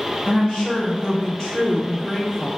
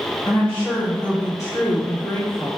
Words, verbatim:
And I'm sure he'll be true and grateful.